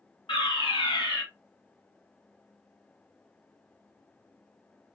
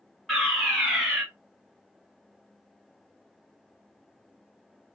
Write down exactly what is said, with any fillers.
(no speech)